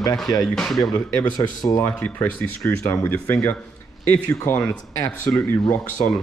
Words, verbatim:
Back here, you should be able to ever so slightly press these screws down with your finger. If you can't and it's absolutely rock solid